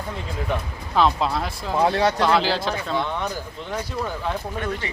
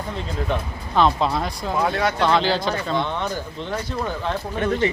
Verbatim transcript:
ആ പായസം പാല് കാച്ചലൊക്കെ ബുധനാഴ്ച